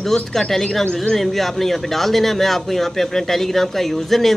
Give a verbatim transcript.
दोस्त का Telegram user name भी आपने यहाँ पे डाल देना है। मैं आपको यहाँ पे अपना टेलीग्राम का यूज़र नेम